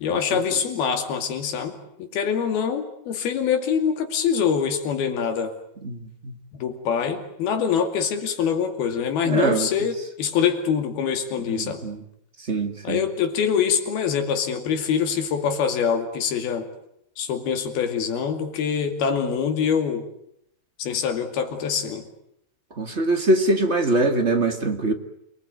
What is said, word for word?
E eu achava isso o máximo, assim, sabe? E querendo ou não, o filho meio que nunca precisou esconder nada do pai. Nada não, porque sempre esconde alguma coisa, né? Mas não É, ser esconder tudo como eu escondi, sabe? uhum. Sim, Aí sim. eu, eu tiro isso como exemplo, assim. Eu prefiro, se for para fazer algo que seja sob minha supervisão, do que estar no mundo e eu sem saber o que está acontecendo. Com certeza você se sente mais leve, né? Mais tranquilo.